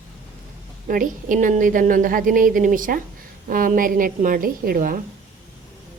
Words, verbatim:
ನೋಡಿ ಇನ್ನೊಂದು ಇದನ್ನೊಂದು ಹದಿನೈದು ನಿಮಿಷ ಮ್ಯಾರಿನೇಟ್ ಮಾಡಿ ಇಡುವ.